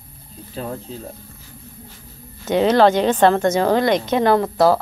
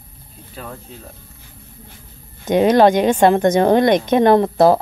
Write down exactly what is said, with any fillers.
cho chứ là chữ lo chữ sao mà tao cho lấy cái nó một to